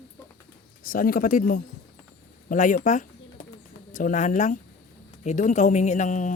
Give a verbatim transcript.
Saan yung kapatid mo? Malayo pa? Sa unahan lang? Eh doon ka humingi ng